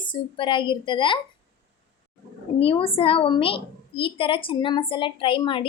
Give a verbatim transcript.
Super ಆಗಿರ್ತದೆ. ನೀವು ಸಹ ಒಮ್ಮೆ ಈ ಥರ ಚೆನ್ನ ಮಸಾಲ ಟ್ರೈ ಮಾಡಿ.